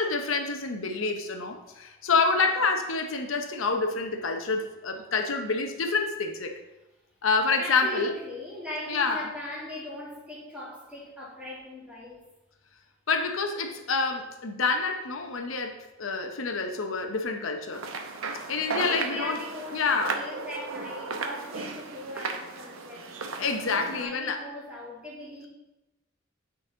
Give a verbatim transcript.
differences in beliefs, you know. So I would like to ask you, it's interesting how different the cultural uh, cultural beliefs, different things like, uh, for example, Absolutely. Like in yeah, Japan, they don't stick chopstick upright in rice. but because it's um, done at no only at uh, funerals, so uh, different culture. In India, In like we India, don't, we don't yeah, believe that knife or stick to funeral at sunset. When exactly. the Even moon goes out, they believe.